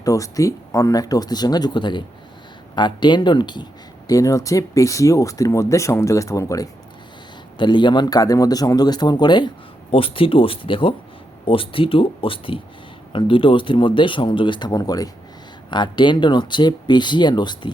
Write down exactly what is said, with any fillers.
একটা অস্থি অন্য একটা অস্থির সঙ্গে যুক্ত থাকে। আর টেন্ডন কি? টেন্ডন হচ্ছে পেশি ও অস্থির মধ্যে সংযোগ স্থাপন করে। তার লিগামেন্ট কাদের মধ্যে সংযোগ স্থাপন করে? অস্থি টু অস্থি। দেখো অস্থি টু অস্থি মানে দুইটা অস্থির মধ্যে সংযোগ স্থাপন করে। আর টেন্ডন হচ্ছে পেশি অ্যান্ড অস্থি